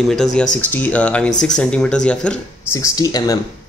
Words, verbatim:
metres या sixty I mean six centimetres या फिर सिक्सटी एम एम